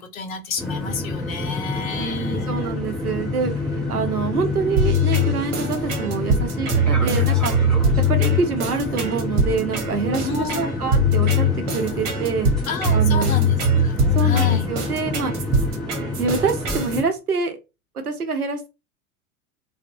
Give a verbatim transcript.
ことになってしまいますよね。そうなんです。で、あの、ほんとにね、クライアントさんたちも優しい方で、なんか、やっぱり育児もあると思うので、なんか「減らしましょうか？」っておっしゃってくれてて、ああ、そうあのなんですか。そうなはい。んですよ。で、まあ、ね、私っても減らして私が減らし